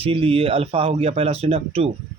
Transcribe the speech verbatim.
इसीलिए अल्फ़ा हो गया पहला शून्य टू।